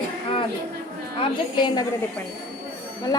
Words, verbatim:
Object లేని దగ్గర తిప్పండి. మళ్ళీ